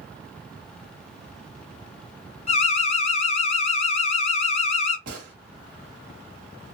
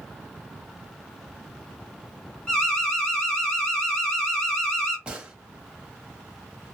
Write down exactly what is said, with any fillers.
(no speech)